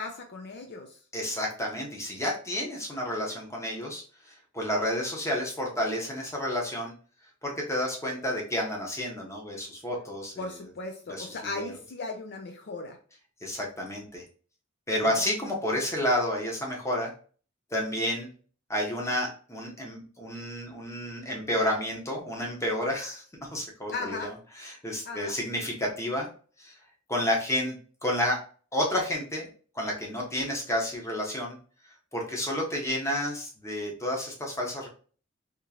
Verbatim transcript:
pasa con ellos. Exactamente, y si ya tienes una relación con ellos, pues las redes sociales fortalecen esa relación porque te das cuenta de qué andan haciendo, ¿no? Ves sus fotos, Por eh, supuesto, o ves sus sea, ahí videos. sí hay una mejora. Exactamente. Pero así como por ese lado hay esa mejora, también hay una un em un un empeoramiento, una empeora, no sé cómo se le Ajá, llama, este, ajá. significativa con la gen con la otra gente con la que no tienes casi relación, porque solo te llenas de todas estas falsas